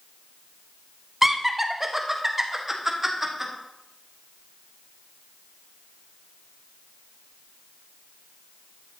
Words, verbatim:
(no speech)